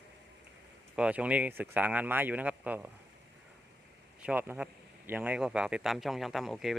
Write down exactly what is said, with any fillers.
ก็ช่วงนี้ศึกษางานไม้อยู่นะครับก็ชอบนะครับยังไงก็ฝากติดตามช่องช่างตั้มโอเค